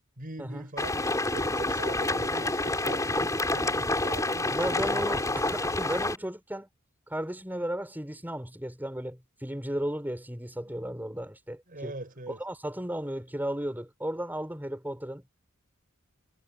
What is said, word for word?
Bir, bir falan. Ya ben onu, ben onu çocukken kardeşimle beraber C D'sini almıştık. Eskiden böyle filmciler olurdu ya, C D satıyorlardı orada işte. Ki, Evet, o evet. zaman satın da almıyorduk, kiralıyorduk. Oradan aldım Harry Potter'ın.